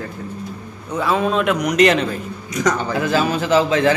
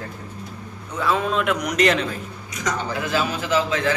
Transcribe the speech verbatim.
আমার মনে হয় ওটা মুন্ডিয়া নে ভাই। আচ্ছা যেমন সাথে তাও ভাই